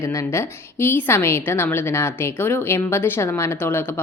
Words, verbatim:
വരുന്നുണ്ട്. ഈ സമയത്ത് നമ്മൾ ഇതിനകത്തേക്ക് ഒരു എൺപത് ശതമാനത്തോളമൊക്കെ